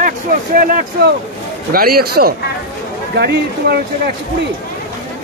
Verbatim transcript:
একশো সেল একশো গাড়ি একশো গাড়ি তোমার হচ্ছে একশো কুড়ি।